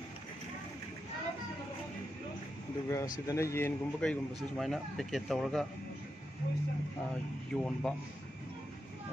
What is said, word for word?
दुगा सिदना येन गुंबा कई गुंबा से सुमाइना पैकेट तौरगा योनबा